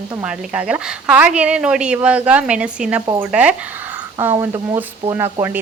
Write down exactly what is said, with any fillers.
ಅಂತೂ ಮಾಡಲಿಕ್ಕಾಗಲ್ಲ. ಹಾಗೆಯೇ ನೋಡಿ ಇವಾಗ ಮೆಣಸಿನ ಪೌಡರ್ ಒಂದು ಮೂರು ಸ್ಪೂನ್ ಹಾಕ್ಕೊಂಡಿದ್ದೀನಿ.